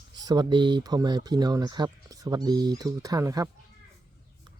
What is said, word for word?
สวัสดีพ่อแม่พี่น้องนะครับสวัสดีทุกท่านนะครับ